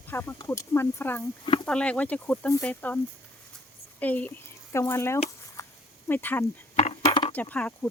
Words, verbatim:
พามาขุดมันฝรั่งตอนแรกว่าจะขุดตั้งแต่ตอนเอกลางวันแล้วไม่ทันจะพาขุด